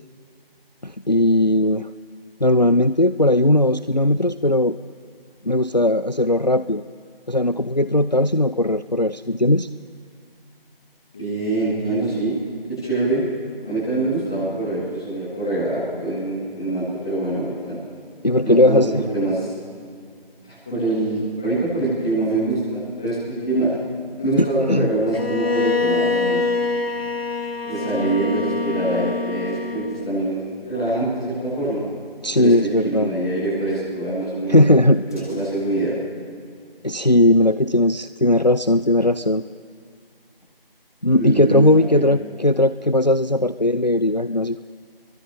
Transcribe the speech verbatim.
Y normalmente por ahí uno o dos kilómetros, pero me gusta hacerlo rápido. O sea, no como que trotar, sino correr, correr, ¿sí me entiendes? Bien, bueno, sí, qué chévere. A mí también me gustaba correr, yo solía correr harto en, en Manta, pero bueno, ahorita ¿Y por qué lo no tanto, dejaste? apenas por el, ahorita por el clima me gusta, pero es que la- me gustaba correr era más como por el tema de, de salir, de respirar aire fresco, y pues también relajante de cierta forma, pero Sí, es que es aquí verdad. no hay aire fresco, además uno, yo por la seguridad. Sí, mira que tienes, tienes razón, tienes razón. Mm, ¿Y qué otro Ujú. hobby, qué otra, qué otra, qué más haces aparte de leer y ir al gimnasio?